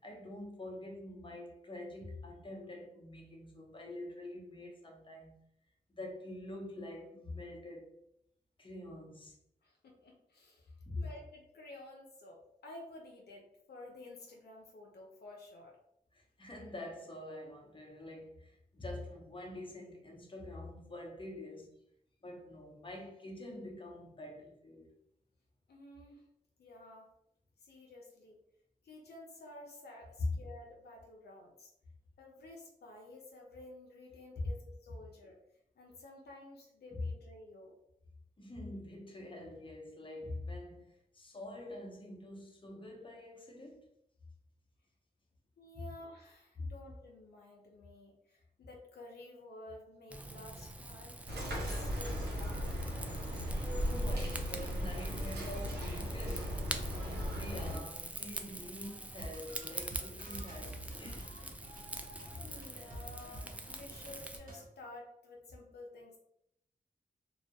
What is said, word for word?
I don't forget my tragic attempt at making soup. I literally made sometime that looked like melted crayons. Melted crayon soap. I would eat it for the Instagram photo for sure. And that's all I wanted. Like just one decent Instagram worthy dish. But no, my kitchen become battlefield. Mm, yeah, seriously. Kitchens are sa- scared battlegrounds. Every spice, every ingredient is a soldier, and sometimes they betray you. Betrayal, yes. Like when salt turns into sugar by accident. Yeah, don't remind me. That curry was made last month is still stuck. Oh my god, nightmare of weakness. Honestly, yeah, these meals help. Like cooking therapy. Yeah, we should just start with simple things